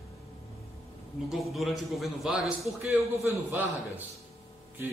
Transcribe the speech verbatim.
no, durante o governo Vargas, porque o governo Vargas,